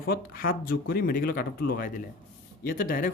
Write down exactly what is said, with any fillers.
ফত সাত যোগ কৰি মেডিকেলৰ কাট অফটো লগাই দিলে ইয়াতে ডাইৰেক্ট